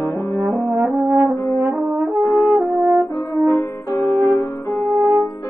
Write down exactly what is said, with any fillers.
(no speech)